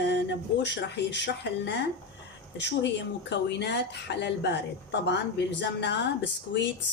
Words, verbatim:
نبوش راح يشرح لنا شو هي مكونات حلى البارد. طبعا بيلزمنا بسكويت